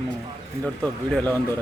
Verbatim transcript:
ఇంతటితో వీడియో ఎలా ఉందో